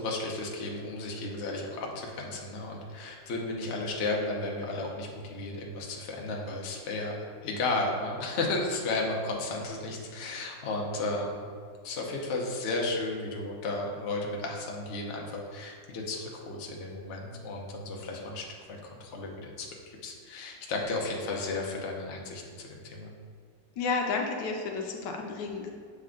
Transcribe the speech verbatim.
was Schlechtes geben, um sich gegenseitig auch abzugrenzen, ne? Und würden wir nicht alle sterben, dann wären wir alle auch nicht motiviert, irgendwas zu verändern, weil es wäre ja egal, ne? Es wäre einfach konstantes Nichts. Und äh, es ist auf jeden Fall sehr schön, wie du da Leute mit achtsam gehen einfach wieder zurückholst in den Moment und dann so vielleicht mal ein Stück weit Kontrolle wieder zurückgibst. Ich danke dir auf jeden Fall sehr für deine Einsichten zu dem Thema. Ja, danke dir für das super anregende